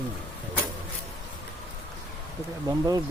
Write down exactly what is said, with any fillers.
Bumble